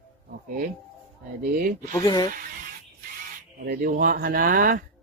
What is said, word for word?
Okay. Ready? Ipugin ha. Ready, uha na.